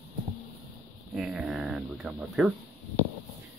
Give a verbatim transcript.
And we come up here.